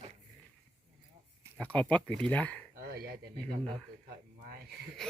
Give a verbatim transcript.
ta khó bớt gửi đi đã ờ dạ thì mấy con đâu tự thoại mai